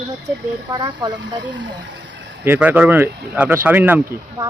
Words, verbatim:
হচ্ছে বেরপাড়া কলমবাড়ির মোড়। বেরপাড়া কলমবাড়ি। আপনার স্বামীর নাম কি?